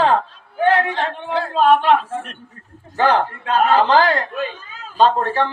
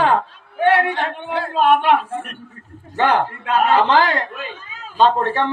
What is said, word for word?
Ga, amai, ma pori kam